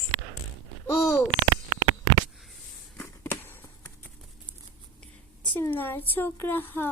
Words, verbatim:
Of. İçimler çok rahat.